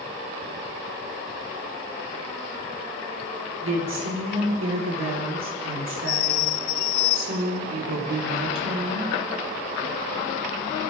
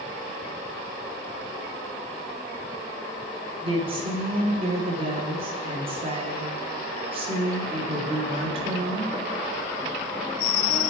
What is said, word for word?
Did someone hear the bells and say, soon it will be my turn?